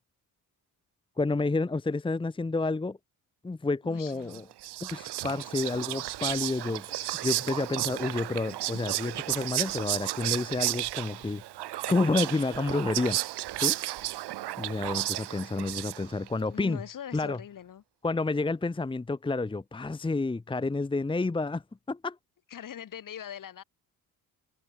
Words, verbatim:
Cuando me dijeron, ¿a ustedes están haciendo algo? Fue como, uy, parce, algo pálido. Yo, yo empecé a pensar, uy, yo, pero, o sea, sí he hecho cosas malas, pero ahora, ¿quién le dice algo como que, como para que me hagan brujería? ¿Sí? O sea, me puse a pensar, me puse a pensar. Cuando, Uy, no, pin, eso debe ser claro, horrible, ¿no? cuando me llega el pensamiento, claro, yo, parce, Karen es de Neiva. Karen es de Neiva de la nada.